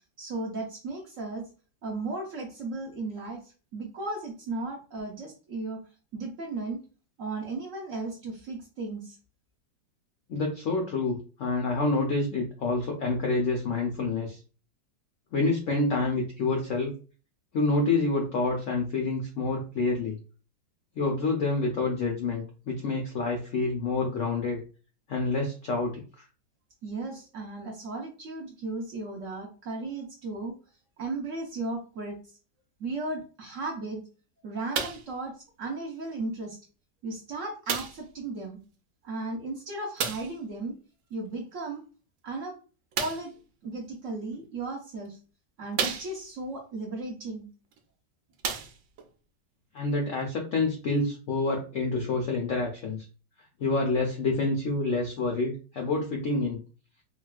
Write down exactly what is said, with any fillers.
So that makes us uh, more flexible in life because it's not uh, just you're dependent on anyone else to fix things. That's so true, and I have noticed it also encourages mindfulness. When you spend time with yourself, you notice your thoughts and feelings more clearly. You observe them without judgment, which makes life feel more grounded and less chaotic. Yes, and a solitude gives you the courage to embrace your quirks, weird habits, random thoughts, unusual interests. You start accepting them, and instead of hiding them, you become unapologetically yourself, and which is so liberating. And that acceptance spills over into social interactions. You are less defensive, less worried about fitting in.